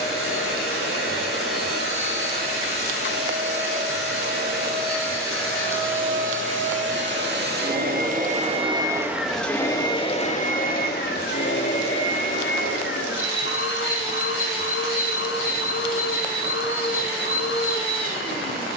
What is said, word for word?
(no speech)